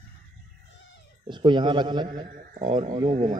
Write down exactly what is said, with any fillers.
इसको यहाँ रख लें और यूँ घुमाएं।